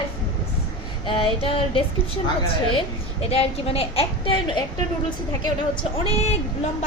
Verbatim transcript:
এটা ডেসক্রিপশন হচ্ছে এটা আর কি মানে একটা একটা নুডলসই থাকে, ওটা হচ্ছে অনেক লম্বা